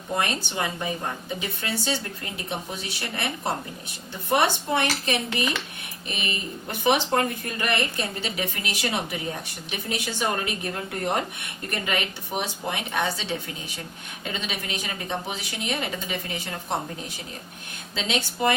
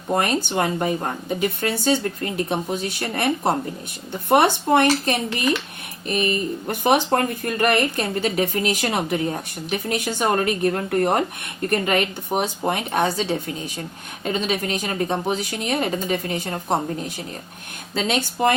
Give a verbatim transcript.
points one by one. The differences between decomposition and combination. The first point can be a the first point which we will write can be the definition of the reaction. Definitions are already given to you all. You can write the first point as the definition. Write down the definition of decomposition here. Write down the definition of combination here. The next point